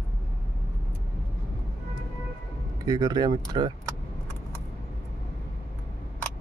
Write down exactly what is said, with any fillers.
ਕੀ ਕਰ ਰਿਹਾ ਮਿੱਤਰ?